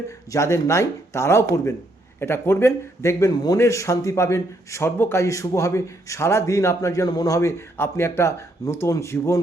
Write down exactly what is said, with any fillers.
যাদের নাই তারাও করবেন, এটা করবেন, দেখবেন মনের শান্তি পাবেন, সর্বকাজই শুভ হবে। সারা দিন আপনার যেন মনে হবে আপনি একটা নতুন জীবন